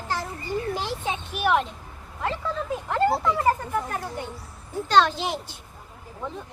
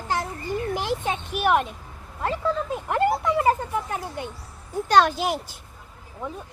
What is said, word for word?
Tartaruga imensa aqui, olha. Olha, quando, olha o tamanho dessa tartaruga aí. Então, gente, olha...